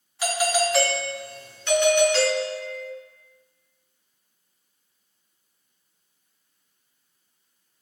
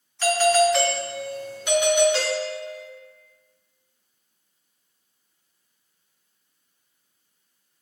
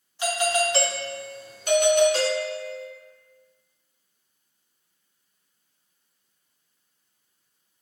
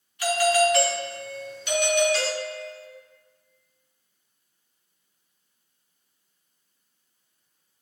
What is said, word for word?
(no speech)